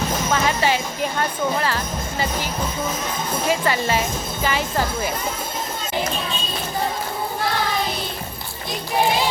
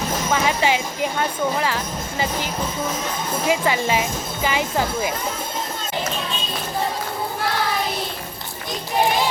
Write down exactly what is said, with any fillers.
पाहतायत की हा सोहळा नक्की कुठून कुठे चालला आहे, काय चालू आहे.